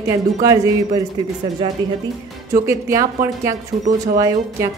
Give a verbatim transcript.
ત્યાં દુકાળ જેવી પરિસ્થિતિ સર્જાતી હતી। જોકે ત્યાં પણ ક્યાંક છૂટો છવાયો, ક્યાંક